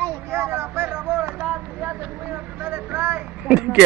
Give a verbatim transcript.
Perro, bola, ya termina el primer strike.